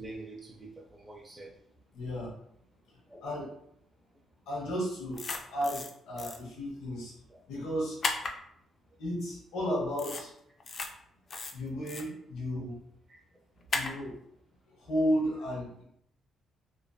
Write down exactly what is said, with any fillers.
playing a little bit upon what you said. Yeah, and and just to add uh, a few things, because it's all about the way you you hold and